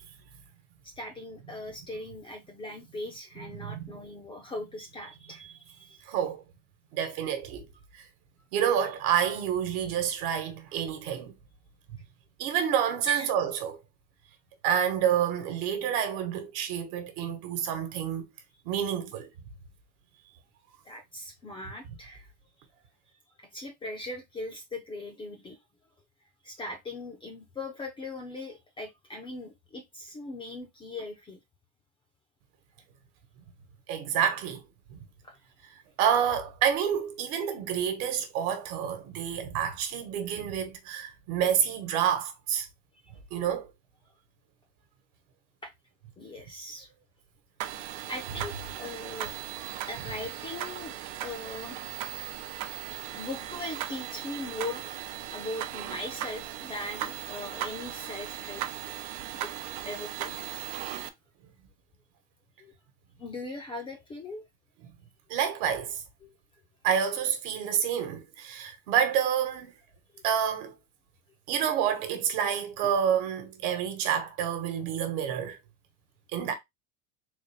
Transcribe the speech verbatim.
starting uh, staring at the blank page and not knowing wha- how to start. Oh, definitely. You know what? I usually just write anything, even nonsense also. And um, later I would shape it into something meaningful. That's smart. Actually, pressure kills the creativity. Starting imperfectly only, like I mean, it's main key. I feel. Exactly. Uh, I mean, even the greatest author, they actually begin with messy drafts, you know? Yes, I think uh, writing a book will teach me more about myself than uh, any self-help book ever could. Do you have that feeling? Likewise, I also feel the same. But, um, um, you know what? It's like um, every chapter will be a mirror in that.